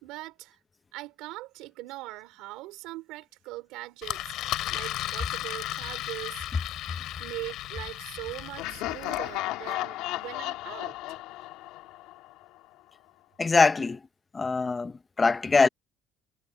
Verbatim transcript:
But I can't ignore how some practical gadgets like portable chargers make life so much smoother than when I'm out. Exactly. Uh, practical